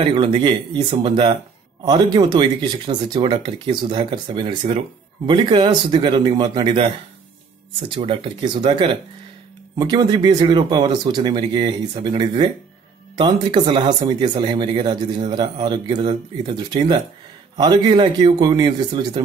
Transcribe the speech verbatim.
ಅಧಿಕಾರಿಗಳೊಂದಿಗೆ ಈ ಸಂಬಂಧ ಆರೋಗ್ಯ ಮತ್ತು ವೈದ್ಯಕೀಯ ಶಿಕ್ಷಣ ಸಚಿವ ಡಾಕ್ಟರ್ ಕೆ ಸುಧಾಕರ್ ಸಭೆ ನಡೆಸಿದರು. ಬಳಿಕ ಸುದ್ದಿಗಾರರೊಂದಿಗೆ ಮಾತನಾಡಿದ ಸಚಿವ ಡಾಕ್ಟರ್ ಕೆ ಸುಧಾಕರ್, ಮುಖ್ಯಮಂತ್ರಿ ಬಿಎಸ್ ಯಡಿಯೂರಪ್ಪ ಅವರ ಸೂಚನೆ ಮೇರೆಗೆ ಈ ಸಭೆ ನಡೆದಿದೆ. ತಾಂತ್ರಿಕ ಸಲಹಾ ಸಮಿತಿಯ ಸಲಹೆ ಮೇರೆಗೆ ರಾಜ್ಯದ ಜನರ ಆರೋಗ್ಯದ ಹಿತದೃಷ್ಟಿಯಿಂದ ಆರೋಗ್ಯ ಇಲಾಖೆಯು ಕೋವಿಡ್ ನಿಯಂತ್ರಿಸಲು